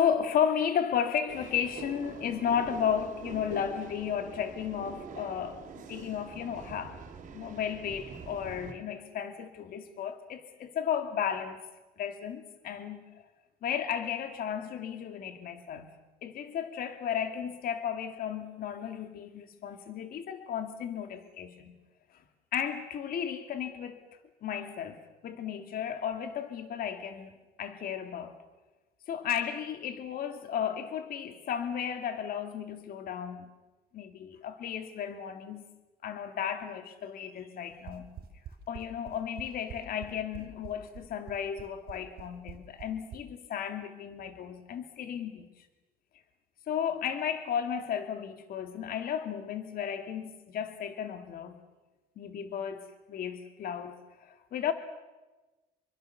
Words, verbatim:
So for me, the perfect vacation is not about, you know, luxury or trekking off, uh, taking off, you know, ha- you know, well-paid or, you know, expensive tourist spots. It's it's about balance, presence, and where I get a chance to rejuvenate myself. It's it's a trip where I can step away from normal routine responsibilities and constant notification and truly reconnect with myself, with nature, or with the people I can I care about. So ideally, it was uh, it would be somewhere that allows me to slow down, maybe a place where mornings are not that much the way it is right now, or you know, or maybe where ca- I can watch the sunrise over quiet mountains and see the sand between my toes and serene beach. So I might call myself a beach person. I love moments where I can s- just sit and observe, maybe birds, waves, clouds, without